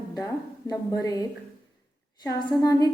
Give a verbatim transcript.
मुद्दा नंबर एक, शासनाने